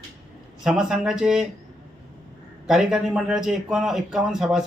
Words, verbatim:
समाज संघाचे कार्यकारिणी मंडळाचे एकावन्न एकावन्न सभासद